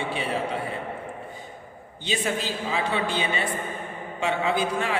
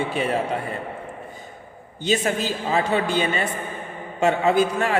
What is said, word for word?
किया जाता है। ये सभी आठों डी एन एस पर अब इतना